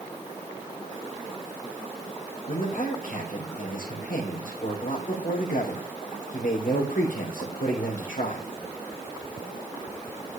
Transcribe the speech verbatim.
When the pirate captain and his companions were brought before the governor, he made no pretense of putting them to trial.